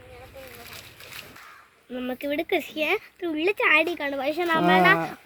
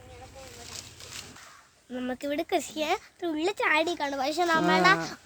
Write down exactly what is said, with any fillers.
നമുക്കിവിടെ കൃഷിയെ തുള്ളി ചാടി കാണും. പക്ഷെ നമ്മളുടെ